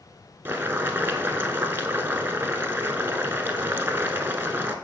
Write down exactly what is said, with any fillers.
(no speech)